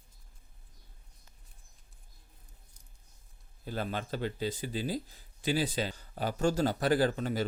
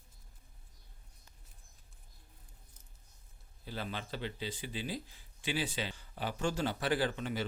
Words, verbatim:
ఇలా మడత పెట్టేసి దీన్ని తినేసేయండి. ప్రొద్దున పరిగడుపున మీరు